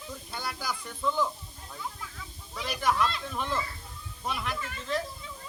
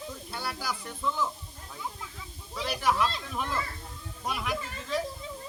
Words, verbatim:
তোর খেলাটা শেষ হলো, তাহলে এটা হাফ টাইম হলো, কোন হাতে দিবে?